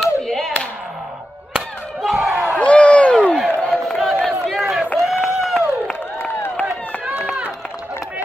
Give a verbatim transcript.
Oh, yeah! Woo! Woo! Let's hear it! Woo!